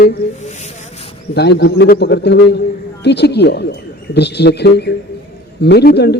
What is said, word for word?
दाएं घुटने को पकड़ते हुए पीछे की ओर दृष्टि रखें। मेरुदंड